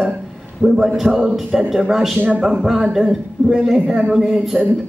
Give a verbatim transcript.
We were told that the Russians bombarded really heavily. It's